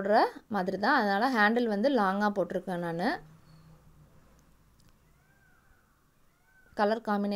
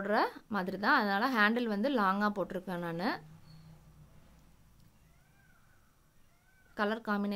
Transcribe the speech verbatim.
போடுற மாதிரி தான், அதனால் ஹேண்டில் வந்து லாங்காக போட்டிருக்கேன் நான். Colour combination